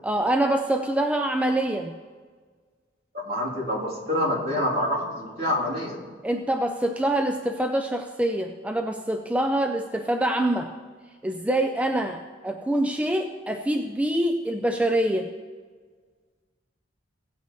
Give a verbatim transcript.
اه انا بسط لها عمليا. طب ما انت لو بصيت لها ماديا هتعرفي تظبطيها عمليا. انت بصيت لها لاستفاده شخصيه، انا بصيت لها لاستفاده عامه. ازاي انا اكون شيء افيد بيه البشريه.